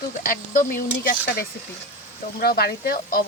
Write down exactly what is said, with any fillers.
কিন্তু একদম ইউনিক একটা রেসিপি, তোমরাও বাড়িতে